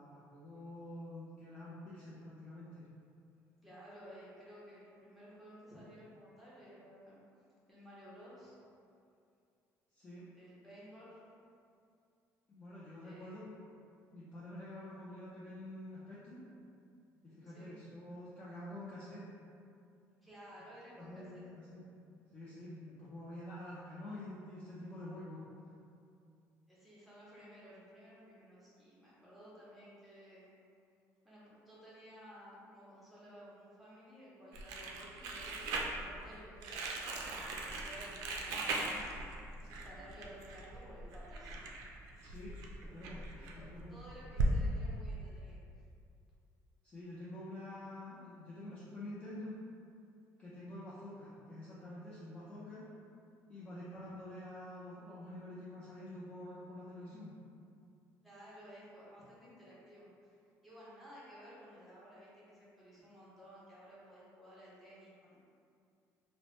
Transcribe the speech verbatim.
juego que dan píxeles prácticamente. Claro, eh, creo que los primeros juegos que salieron como tal, eh, el Mario Bros, Sí, el Paintball. bueno, yo recuerdo, eh, mis padres me regalaron cuando yo era pequeño un Spectrum y fíjate, sí, eso cargaba con cassette. claro, eran con Juego con cassette. cassette. Sí, sí, después jugaba ya al Arkanoid y ese tipo de juegos. Eh, sí, son los primeros, los primeros primeros. Y me acuerdo también que, bueno, por- yo tenía como consola un Family, el cual era de Play, y aparte le gustaba como poder instalarle los gráficos o los gráficos. Sí, es verdad, eso también lo jugué. Todo era pixel, era muy entretenido. Sí, yo tengo una, yo tengo una Super Nintendo que tengo el bazooka, que es exactamente eso, un bazooka y va disparándole a los, a los animalitos que van saliendo por, por la televisión. Claro, es ba- bastante interactivo. Y bueno, nada que ver con el de ahora, viste que se actualizó un montón, que ahora podés jugar al tenis con,